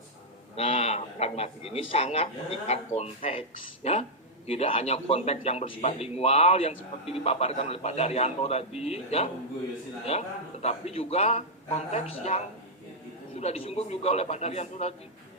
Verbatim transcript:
Nah, pragmatik ini sangat terikat konteks, ya. Tidak hanya konteks yang bersifat lingual yang seperti dipaparkan oleh Pak Daryanto tadi, ya, ya, tetapi juga konteks yang sudah disinggung juga oleh Pak Daryanto tadi.